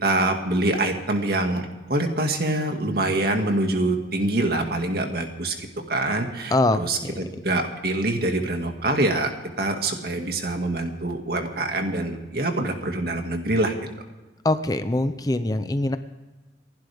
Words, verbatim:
kita beli item yang kualitasnya lumayan menuju tinggilah, paling nggak bagus gitu kan. Terus kita Oke. juga pilih dari brand lokal ya, kita supaya bisa membantu U-M-K-M dan ya produk-produk dalam negeri lah gitu. Oke, mungkin yang ingin